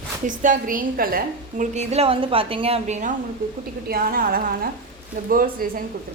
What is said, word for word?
பிஸ்தா green colour. உங்களுக்கு இதில் வந்து பார்த்தீங்க அப்படின்னா உங்களுக்கு குட்டி குட்டியான அழகான இந்த பேர்ட்ஸ் டிசைன் கொடுத்துருக்காங்க.